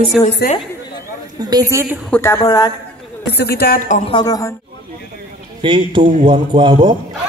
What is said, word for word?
হৈছে বেজিত হুটা ভৰাত প্ৰতিযোগিতাত অংশগ্ৰহণ three two one কোৱা হ'ব